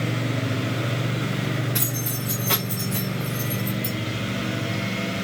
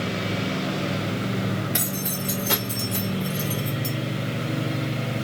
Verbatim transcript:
(no speech)